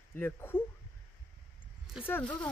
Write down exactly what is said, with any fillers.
le cou. C'est ça, nous autres, on